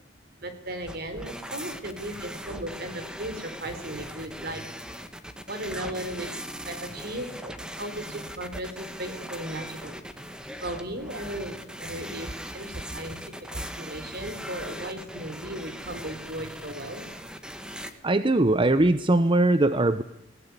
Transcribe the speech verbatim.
But then again, some of the weakest food end up being surprisingly good, like watermelon with feta cheese, altitude carpet with vegetable mashed Pauline, or I don't know if there's a scientific explanation for why some weird cupboard work so well. I do. I read somewhere that our